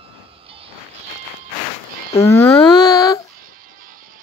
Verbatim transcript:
Uh.